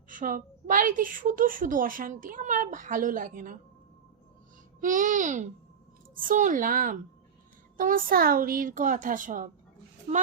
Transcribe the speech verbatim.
সব বাড়িতে শুধু শুধু অশান্তি, আমার ভালো লাগে না। হুম শুনলাম তোমার শাওরির কথা সব।